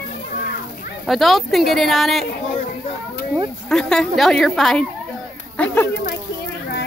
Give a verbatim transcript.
Adults can get in on it. Whoops. No, you're fine. I gave you my candy, right?